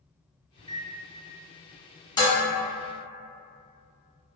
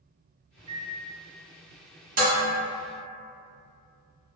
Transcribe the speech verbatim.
(no speech)